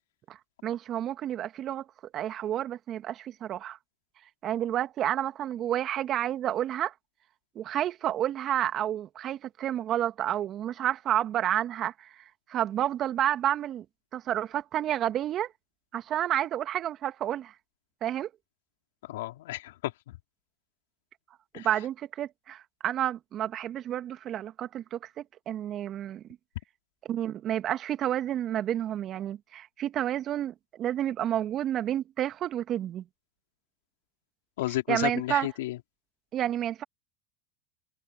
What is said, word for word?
ماشي، هو ممكن يبقى في لغة ص أي حوار بس ما يبقاش في صراحة. يعني دلوقتي أنا مثلًا جوايا حاجة عايزة أقولها وخايفة أقولها أو خايفة أتفهم غلط أو مش عارفة أعبّر عنها، فبافضل بقى باعمل تصرفات تانية غبية عشان أنا عايزة أقول حاجة ومش عارفة أقولها، فاهم؟ آه أيوه وبعدين فكرة أنا ما باحبش برضه في العلاقات الtoxic إن م إن ما يبقاش في توازن ما بينهم، يعني في توازن لازم يبقى موجود ما بين تاخد وتدّي. قصدِك يعني ما مثلًا من ينفعش ناحية إيه؟ يعني ما ينفع